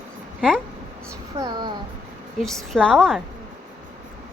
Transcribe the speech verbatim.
হ্যাঁ, it's flower.